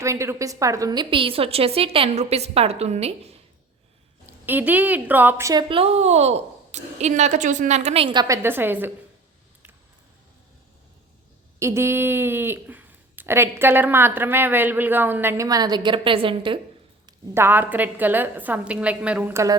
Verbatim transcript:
Twenty rupees పడుతుంది. Piece వచ్చేసి ten rupees పడుతుంది. ఇది డ్రాప్ షేప్లో ఇందాక చూసిన దానికన్నా ఇంకా పెద్ద సైజు. ఇది రెడ్ కలర్ మాత్రమే అవైలబుల్గా ఉందండి మన దగ్గర present. Dark red colour, something like maroon colour